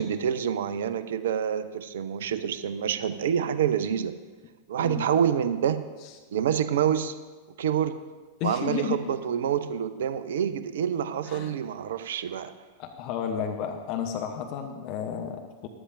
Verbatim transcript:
details معينة كده، ترسم وش، ترسم مشهد، أي حاجة لذيذة. الواحد اتحول من ده لماسك ماوس وكيبورد وعمال يخبط ويموت في اللي قدامه. ايه جد- ايه اللي حصل لي؟ معرفش بقى. هقول لك بقى، انا صراحة آه،